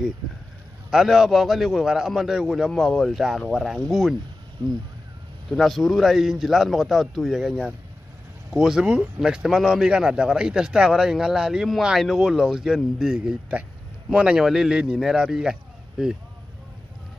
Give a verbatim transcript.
Ana apa kan ni ko kara amanda ko ni amma wal ta ko rangun. Tuna surura inji lazima ko taw tu ya ganyan. Ko sebu next time no mi kana da kara itesta kara ingala li mwai no ko lo yen de ga itai. Mo na nyawale le ni nera bi ga. Eh.